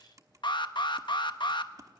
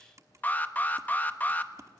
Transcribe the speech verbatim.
(no speech)